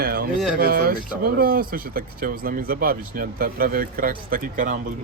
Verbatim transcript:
Nie, on nie wie co by chciał. Po prostu się tak chciał z nami zabawić, nie? Ta prawie kraks taki karambol